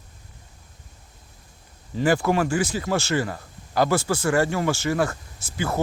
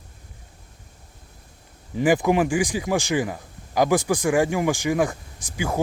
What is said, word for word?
Не в командирських машинах, а безпосередньо в машинах з піхотою.